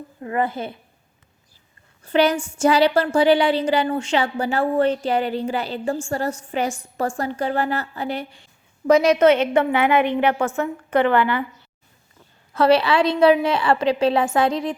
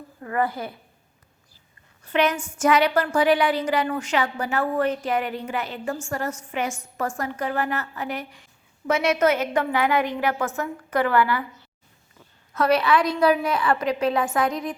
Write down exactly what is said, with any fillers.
રહે। ફ્રેન્ડ્સ, જ્યારે પણ ભરેલા રીંગણાનું શાક બનાવવું હોય ત્યારે રીંગણા એકદમ સરસ ફ્રેશ પસંદ કરવાના અને બને તો એકદમ નાના રીંગણા પસંદ કરવાના। હવે આ રીંગણને આપણે પહેલાં સારી રીતે